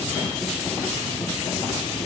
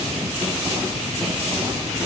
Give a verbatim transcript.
(no speech)